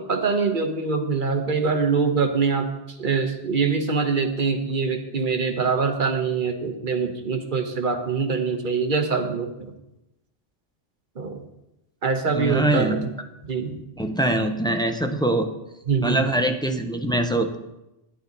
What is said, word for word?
पता नहीं, जो भी हो फिलहाल कई बार लोग अपने आप अ, ये भी समझ लेते हैं कि ये व्यक्ति मेरे बराबर का नहीं है, तो इसलिए मुझ, मुझको इससे बात नहीं करनी चाहिए, जैसा भी हो। तो ऐसा भी हाँ होता है। जी। होता है होता है ऐसा तो। हम्म, मतलब हर एक के जिंदगी में ऐसा होता है।